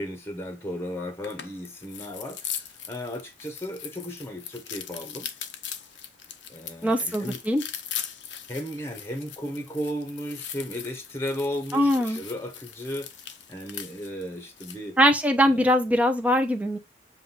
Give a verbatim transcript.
Benicio del Toro var falan, iyi isimler var. Ee, açıkçası çok hoşuma gitti, çok keyif aldım. Ee, Nasıldı hem, film? hem yani hem komik olmuş, hem eleştirel olmuş, Aa. aşırı akıcı. Yani e, işte bir Her şeyden biraz biraz var gibi mi?